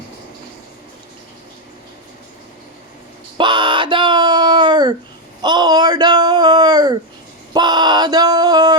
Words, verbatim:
Father! Order! Father!